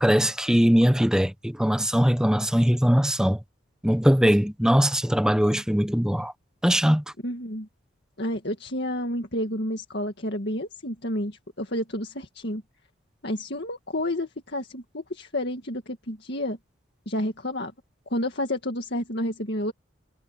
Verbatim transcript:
Parece que minha vida é reclamação, reclamação e reclamação. Nunca vem. Nossa, seu trabalho hoje foi muito bom. Tá chato. Uhum. Ai, eu tinha um emprego numa escola que era bem assim também, tipo, eu fazia tudo certinho. Mas se uma coisa ficasse um pouco diferente do que pedia, já reclamava. Quando eu fazia tudo certo, eu não recebia um elogio.